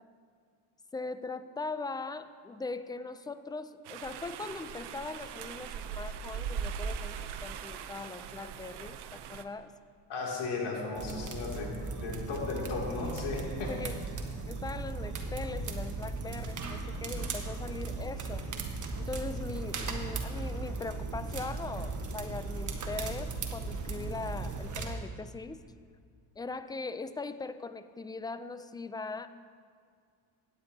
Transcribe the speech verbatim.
Se trataba de que nosotros, o sea, fue cuando empezaban a salir los smartphones y me acuerdo que en ese estaban las BlackBerry, ¿te acuerdas? Ah, sí, las famosas, unas de, del top del top, ¿no? Sí. Sí, estaban las Nexteles y las BlackBerry, no sé qué, y empezó a salir eso. Entonces mi, mi, mi, mi preocupación, o vaya, mi interés cuando escribí la, el tema de mi tesis, era que esta hiperconectividad nos iba